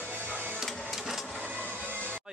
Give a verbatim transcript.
(no speech)